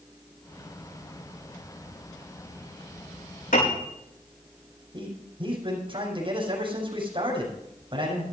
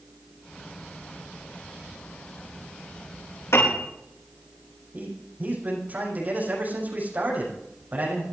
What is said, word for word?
He, he's been trying to get us ever since we started, but I didn't